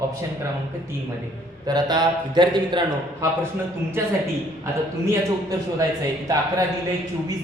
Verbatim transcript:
Option क्रमांक तीन मध्ये. तर आता विद्यार्थी मित्रांनो, हा प्रश्न तुमच्यासाठी. आता तुम्ही याचं उत्तर शोधायचं आहे. इथं अकरा दिलंय, चोवीस